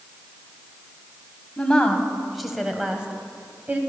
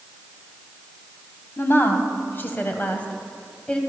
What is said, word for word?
"Mamma," she said at last, "it is